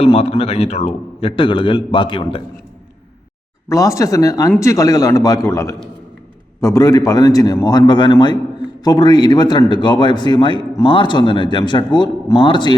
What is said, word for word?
മാത്രമേ കഴിഞ്ഞിട്ടുള്ളൂ. എട്ട് കളികൾ ബാക്കിയുണ്ട്. ബ്ലാസ്റ്റേഴ്സിന് അഞ്ച് കളികളാണ് ബാക്കിയുള്ളത്. ഫെബ്രുവരി പതിനഞ്ചിന് മോഹൻ ബഗാനുമായി, ഫെബ്രുവരി ഇരുപത്തിരണ്ട് ഗോവ എഫ് സിയുമായി, മാർച്ച് ഒന്നിന് ജംഷഡ്പൂർ, മാർച്ച്